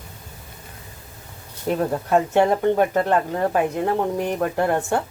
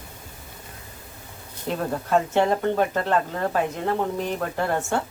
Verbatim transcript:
हे बघा, खालच्याला पण बटर लागलं पाहिजे ना, म्हणून मी बटर असं